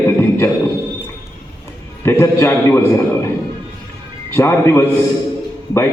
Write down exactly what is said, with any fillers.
तीन चार दिवस त्याच्यात चार दिवस घालवले. चार दिवस बाईक